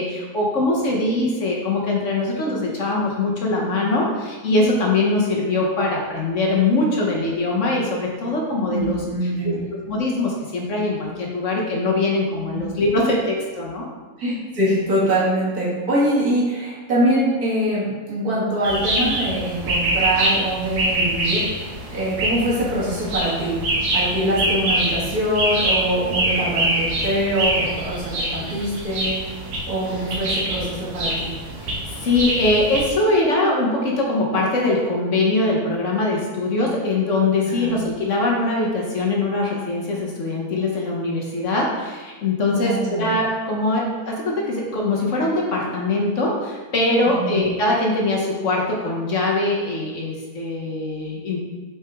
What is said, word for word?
O, ¿cómo se dice? Como que entre nosotros nos echábamos mucho la mano, y eso también nos sirvió para aprender mucho del idioma y sobre todo como de los de los modismos que siempre hay en cualquier lugar y que no vienen como en los libros de texto, ¿no? Sí, totalmente. Oye, y también, eh, en cuanto al tema de encontrar dónde vivir, eh, ¿cómo fue ese proceso para ti? ¿Alquilaste una habitación o un departamento o, o sea, compartiste? ¿O cómo fue ese proceso para ti? Sí, eh, eso era un poquito como parte del convenio del programa de estudios, en donde sí nos Ajá. alquilaban una habitación en unas residencias estudiantiles de la universidad. Ah, Entonces, era excelente. como, haz de cuenta que se como si fuera un departamento, pero, Ujú. eh, cada quien tenía su cuarto con llave, eh, este, y